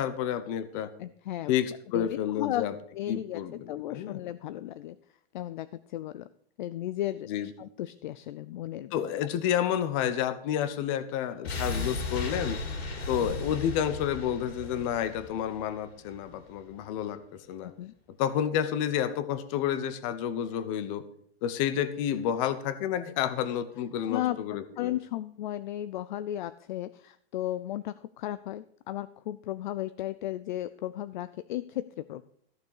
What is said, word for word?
তারপরে আপনি একটা হ্যাঁ, বা ফিক্সড করে যদি ফেললেন যে আপনি কি হয়েই গেছে পড়বেন, তবুও তাই না? শুনলে ভালো লাগে। কেমন দেখাচ্ছে বলো? এই নিজের জি, জি। সন্তুষ্টি আসলে মনের তো এ ব্যাপার। যদি এমন হয় যে আপনি আসলে একটা সাজগোজ করলেন, তো অধিকাংশরে বলতেছে যে, "না এটা তোমার মানাচ্ছে না বা তোমাকে ভালো লাগতেছে না।" হু, হু। তখন কি আসলে যে এত কষ্ট করে যে সাজোগোজো হইলো, তো সেইটা কি বহাল থাকে নাকি আবার নতুন করে না নষ্ট করে ফেলেন? তৎকালীন সময় নেই, বহালই আছে। তো মনটা খুব খারাপ হয়। আমার খুব প্রভাব এইটা, এইটা যে প্রভাব রাখে এই ক্ষেত্রে প্রভাব।